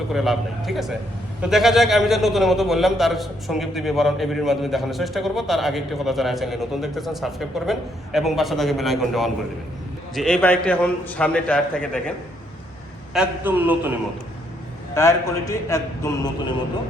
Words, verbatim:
করে লাভ নেই, ঠিক আছে? তো দেখা যাক, আমি যা নতুনের মতো বললাম তার সংক্ষিপ্ত বিবরণ এই ভিডিওর মাধ্যমে দেখানোর চেষ্টা করবো। তার আগে একটি কথা জানাই, চ্যানেলে নতুন দেখতেছেন সাবস্ক্রাইব করবেন এবং পাশে থাকা বেল আইকনটা অন করে দেবেন। যে এই বাইকটা এখন সামনে টায়ার থেকে দেখেন একদম নতুনের মতো, টায়ার কোয়ালিটি একদম নতুনের মতো,